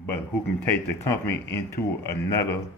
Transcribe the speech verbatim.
but who can take the company into another